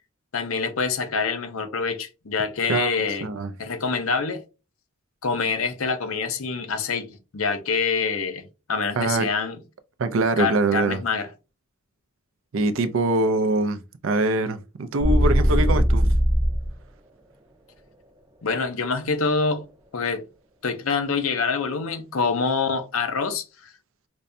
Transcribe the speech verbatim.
también le puedes sacar el mejor provecho, ya Claro, o que sea, es recomendable comer este, la comida sin aceite, ya que a menos que ah, sean ah, claro, car- claro, carnes claro. magras. Y tipo, a ver, tú, por ejemplo, ¿qué comes tú? Bueno, yo más que todo, pues estoy tratando de llegar al volumen, como arroz